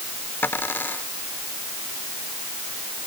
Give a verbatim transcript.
(no speech)